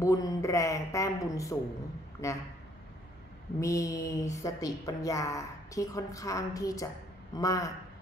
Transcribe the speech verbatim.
บุญแรงแต้มบุญสูงนะมีสติปัญญาที่ค่อนข้างที่จะมาก